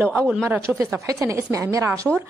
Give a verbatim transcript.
لو اول مره تشوفي صفحتي، انا اسمي اميره عاشور،